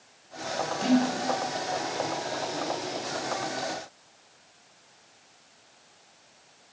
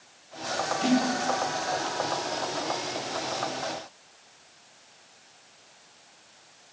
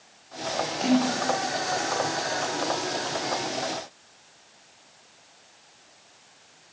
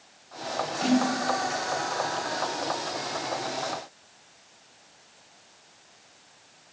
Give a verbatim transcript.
(no speech)